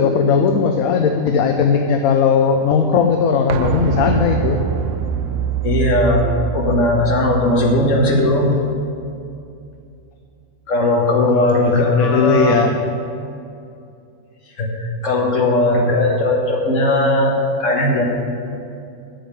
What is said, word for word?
Perdaun masih ada, jadi ikoniknya kalau nongkrong itu orang-orang Bandung di sana itu. Iya, aku pernah kesana waktu masih bujang sih dulu. Kalau keluarga dulu ya. Kalau keluarga cocoknya kayaknya